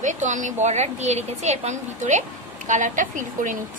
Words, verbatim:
तो আমি বর্ডার দিয়ে রেখেছি, এরপর আমি ভিতরে কালারটা ফিল করে নিচ্ছি।